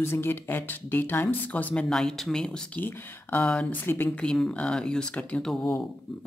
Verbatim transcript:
using it at day times because मैं night में उसकी स्लीपिंग क्रीम यूज़ करती हूँ, तो वो